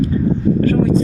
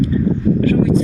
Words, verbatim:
живуть